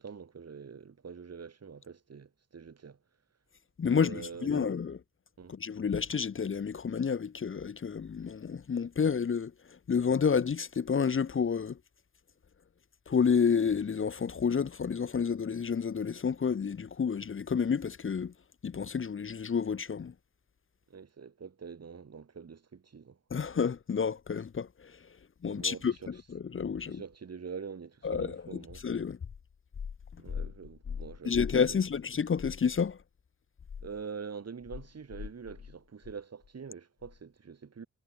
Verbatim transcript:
septembre, donc ouais, j'avais- le premier jeu que j'avais acheté, je me rappelle, c'était c'était G T A. Mais moi, je me Euh, souviens, euh, quand j'ai voulu l'acheter, j'étais allé à Micromania avec, euh, avec euh, mon, mon père et le, le vendeur a dit que c'était pas un jeu pour, euh, pour les, les enfants trop jeunes, enfin les enfants, les adolescents, les jeunes adolescents, quoi. Et du coup, bah, je l'avais quand même eu parce que il pensait que je voulais juste jouer aux voitures, moi. ouais, il savait pas que t'allais dans, dans le club de striptease, hein. Non, quand même pas. Bon, un petit Bon, peu c'est sûr, peut-être, euh, j'avoue, c'est j'avoue. sûr que tu y es déjà allé, on y est tous allés Ouais, une fois on au est moins. tous allés, ouais. Ouais, j'avoue. Bon, Et j'avoue G T A que six, là, tu sais quand est-ce qu'il sort? Euh, en deux mille vingt-six, j'avais vu là qu'ils ont repoussé la sortie, mais je crois que c'était, je sais plus.